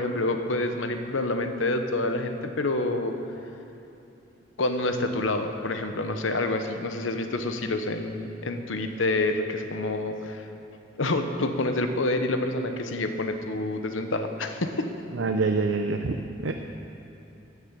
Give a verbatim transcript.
Pero puedes manipular la mente de toda la gente, pero cuando no está a tu lado, por ejemplo, no sé, algo así. No sé si has visto esos hilos en, en Twitter, que es como tú pones el poder y la persona que sigue pone tu desventaja. Ah, ya, ya, ya, ya. Eh,